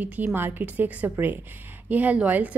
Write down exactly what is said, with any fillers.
थी मार्केट से एक स्प्रे, ये है लॉयल